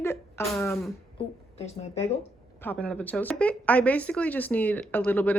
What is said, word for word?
Um, oh, there's my bagel popping out of the toast. I basically just need a little bit